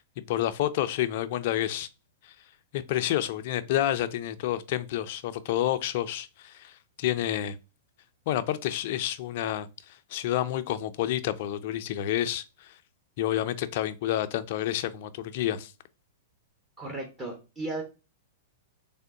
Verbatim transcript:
Y por la foto, sí, me doy cuenta que es, es precioso, porque tiene playa, tiene todos templos ortodoxos, tiene... Bueno, aparte es, es una ciudad muy cosmopolita por lo turística que es, y obviamente está vinculada tanto a Grecia como a Turquía. Correcto. Y